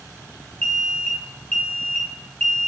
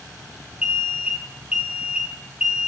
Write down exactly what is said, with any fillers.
(no speech)